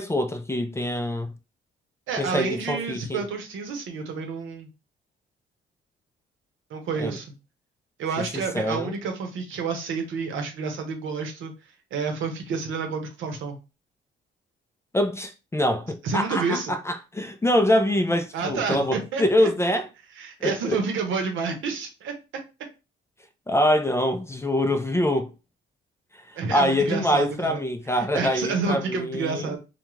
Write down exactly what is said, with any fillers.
outra que tenha, É, tenha saído além de de fanfic. Esplendor Cinza, sim, eu também não, não É, conheço. Eu ser acho que a, a sincero. única fanfic que eu aceito e acho engraçado e gosto é a fanfic da Selena Gomez com o Faustão. Eu- Não. Você nunca viu isso? Não, já vi, mas, Ah, tipo, pelo tá. amor de Deus, né? Essa fanfic é boa demais. Ai, não, juro, viu? É Aí muito é demais engraçado, pra cara. mim, cara. Essa, Aí essa pra fanfic é muito mim. engraçada.